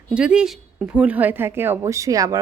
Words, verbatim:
যদি ভুল হয়ে থাকে অবশ্যই আবার